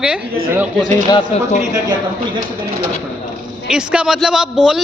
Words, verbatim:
इसका मतलब आप बोल